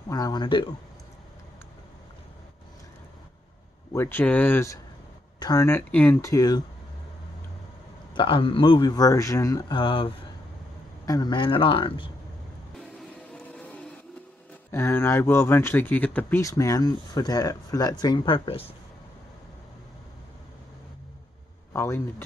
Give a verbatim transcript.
what I want to do, which is turn it into the, a movie version of I'm a Man at Arms. And I will eventually get the Beastman for that for that same purpose. All I need to